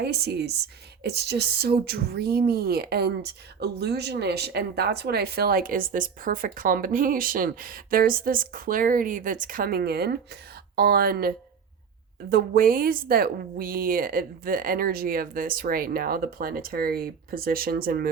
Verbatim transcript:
Pisces, it's just so dreamy and illusionish, and that's what I feel like is this perfect combination. There's this clarity that's coming in on the ways that we, the energy of this right now, the planetary positions and